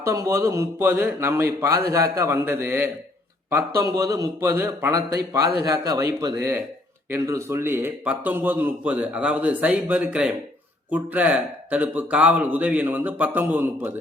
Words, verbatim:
பத்தொன்பது முப்பது நம்மை பாதுகாக்க வந்தது, பத்தொன்பது முப்பது பணத்தை பாதுகாக்க வைப்பது என்று சொல்லி பத்தொன்பது முப்பது, அதாவது சைபர் கிரைம் குற்ற தடுப்பு காவல் உதவி எண் வந்து பத்தொன்பது முப்பது.